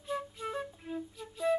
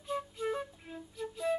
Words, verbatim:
(no speech)